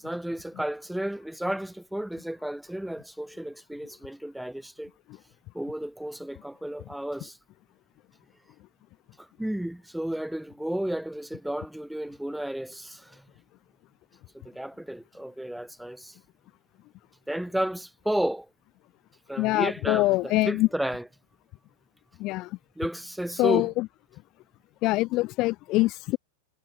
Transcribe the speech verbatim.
It's not just a cultural. It's not just a food. It's a cultural and social experience meant to digest it over the course of a couple of hours. Hmm. So we had to go. We had to visit Don Julio in Buenos Aires, so the capital. Okay, that's nice. Then comes Po from Yeah, Vietnam, so the and fifth rank. yeah. Looks a soup. So yeah, it looks like a soup.